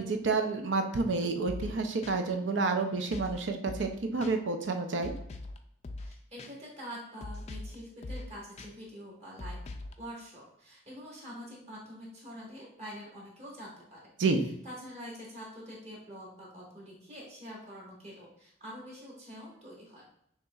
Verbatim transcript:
Digital মাধ্যমে এই ঐতিহাসিক আয়োজনগুলো আরো বেশি মানুষের কাছে কিভাবে পৌঁছানো যায়? এক্ষেত্রে তাঁত বা মৃৎশিল্পীদের কাছে যে ভিডিও বা লাইভ ওয়ার্কশপ এগুলো সামাজিক মাধ্যমে ছড়ালে বাইরের অনেকেও জানতে পারে। জি। তাছাড়া এই যে ছাত্রদের দিয়ে ব্লগ বা গল্প লিখিয়ে শেয়ার করানো গেলেও আরো বেশি উৎসাহ তৈরি হয়।